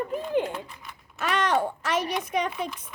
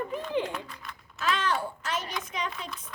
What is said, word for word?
beat it. Ow, I just got fixed